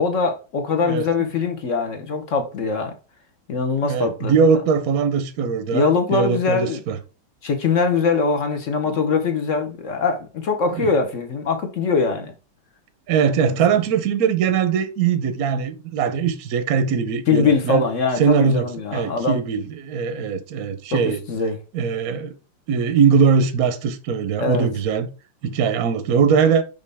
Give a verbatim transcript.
O da o kadar güzel Evet. bir film ki yani. Çok tatlı ya. İnanılmaz Evet. tatlı. Diyaloglar falan da süper orada. Diyaloglar Diyaloglar da güzel. süper. Çekimler güzel. O hani sinematografi güzel. Ya, çok akıyor ya film. Film akıp gidiyor yani. Evet, evet. Tarantino filmleri genelde iyidir. Yani zaten üst düzey kaliteli bir Kill Bill yönetmen. falan yani tabii Senaryolar, canım ya. evet, Kill Adam Bill, e, evet, evet, çok üst şey, düzey. e, e, Inglourious Basterds da öyle. O da Evet. güzel hikaye anlatıyor. Orada hele